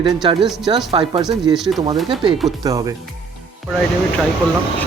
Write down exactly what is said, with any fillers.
Hidden charges just five percent GST তোমাদেরকে pay করতে হবে। রাইট আমি ট্রাই করলাম,